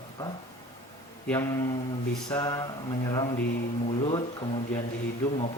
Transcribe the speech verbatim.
apa yang bisa menyerang di mulut, kemudian di hidung maupun